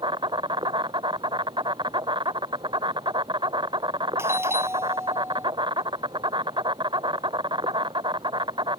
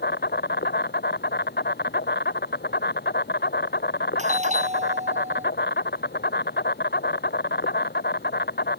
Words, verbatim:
(no speech)